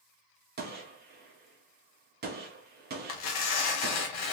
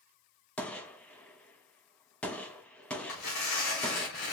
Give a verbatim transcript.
(no speech)